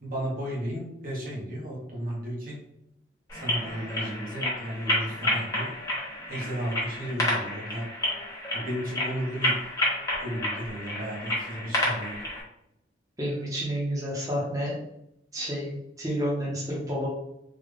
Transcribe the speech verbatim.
Bana bu evi ya şey diyor, onlar diyor ki sana diyor vereceğimize eğer yolun üstünden diyor ejderha adlı şeyleri veriyor. O da ya benim için onurlu bir ölümdür, öyle bayağı etkilemişti beni. Benim için en güzel sahne şey Tyrion Lannister baba